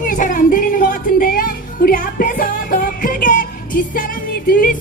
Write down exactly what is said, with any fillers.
잘 안 들리는 것 같은데요. 우리 앞에서 더 크게 뒷사람이 들릴 수